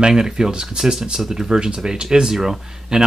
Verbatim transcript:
magnetic field is consistent, so the divergence of H is zero, and